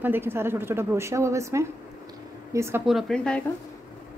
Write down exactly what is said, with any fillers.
देखिए सारा छोटा छोटा ब्रोशिया हुआ है इसमें। ये इसका पूरा प्रिंट आएगा।